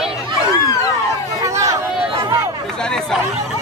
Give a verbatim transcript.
Deja de esa.